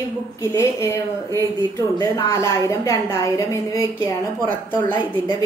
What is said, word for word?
ഈ ബുക്കില് എഴുതിയിട്ടുണ്ട് നാലായിരം രണ്ടായിരം എന്നിവയൊക്കെയാണ് പുറത്തുള്ള ഇതിന്റെ